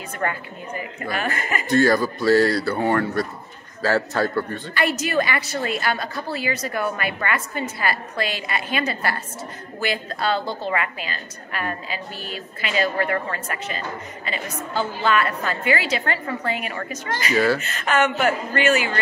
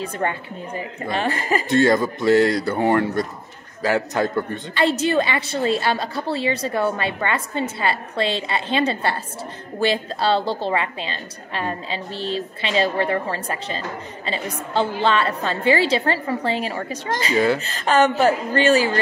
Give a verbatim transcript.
It's rock music. Right. Uh, Do you ever play the horn with that type of music? I do, actually. Um, a couple of years ago, my brass quintet played at Hamden Fest with a local rock band, um, and we kind of were their horn section, and it was a lot of fun. Very different from playing an orchestra, yeah. um, but really, really